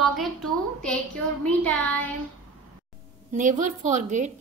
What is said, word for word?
Forget to take your me time. Never forget